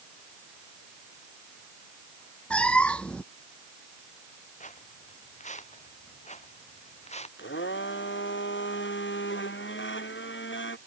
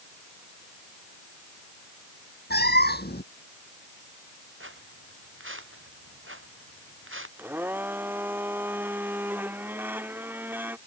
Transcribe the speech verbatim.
(no speech)